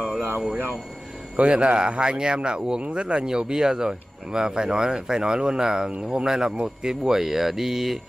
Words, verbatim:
là ngồi nhau. Công nhận là hai anh em đã uống rất là nhiều bia rồi. Và phải nói phải nói luôn là hôm nay là một cái buổi đi